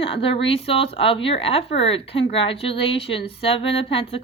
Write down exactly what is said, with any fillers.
the results of your effort. Congratulations. Seven of Pentacles.